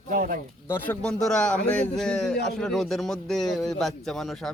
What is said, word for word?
দর্শক বন্ধুরা, আমরা এই যে আসলে রোদের মধ্যে ওই বাচ্চা মানুষ